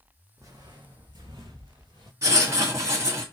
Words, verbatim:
(no speech)